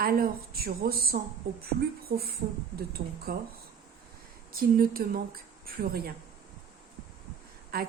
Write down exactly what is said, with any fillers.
alors tu ressens au plus profond de ton corps qu'il ne te manque plus rien. À